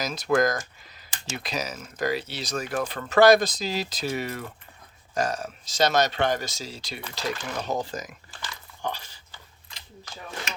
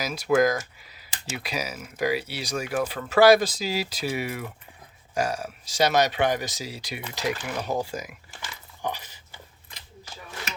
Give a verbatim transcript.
where you can very easily go from privacy to uh, semi-privacy to taking the whole thing off.